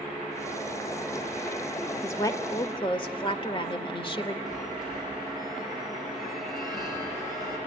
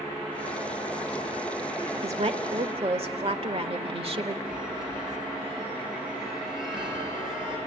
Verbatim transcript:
His wet, old clothes flapped around him and he shivered more.